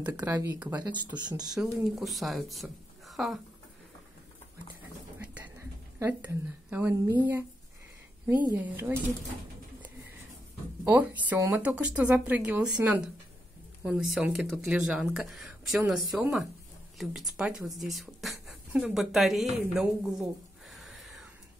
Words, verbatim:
до крови. Говорят, что шиншиллы не кусаются. Ха! Вот она, вот она, вот она. А вон Мия, Мия и Рози. О, Сёма только что запрыгивал. Семен, вон у Сёмки тут лежанка. Вообще у нас Сёма любит спать вот здесь вот на батарее, на углу.